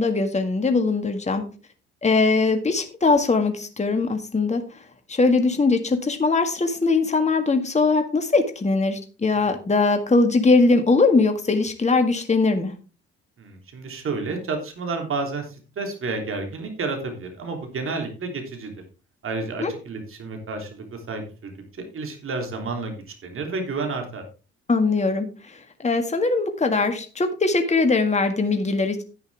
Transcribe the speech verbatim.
da göz önünde bulunduracağım. Eee, bir şey daha sormak istiyorum aslında. Şöyle düşününce çatışmalar sırasında insanlar duygusal olarak nasıl etkilenir ya da kalıcı gerilim olur mu yoksa ilişkiler güçlenir mi? Hımm, şimdi şöyle, çatışmalar bazen stres veya gerginlik yaratabilir ama bu genellikle geçicidir. Ayrıca Hı? açık iletişim ve karşılıklı saygı sürdükçe ilişkiler zamanla güçlenir ve güven artar. Anlıyorum. Eee, sanırım bu kadar. Çok teşekkür ederim verdiğin bilgiler için.